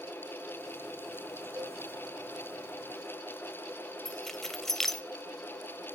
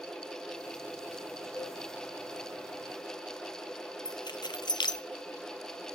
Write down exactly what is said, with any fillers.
(no speech)